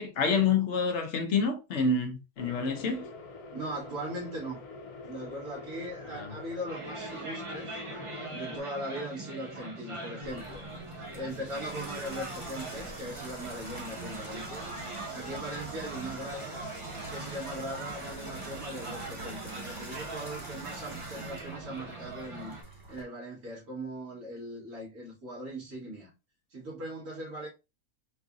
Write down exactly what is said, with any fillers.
¿Hay algún jugador argentino en, en el Valencia? No, actualmente no. De acuerdo, aquí ha, ha habido los más ilustres de toda la vida han sido argentinos, por ejemplo. Empezando con Mario Alberto Kempes, que es la una leyenda aquí en Valencia. Aquí en Valencia hay una grada que se llama Grada de Animación Mario Alberto Kempes. Es el jugador que más generaciones ha marcado en, en el Valencia. Es como el, el, la, el jugador insignia. Si tú preguntas el Valencia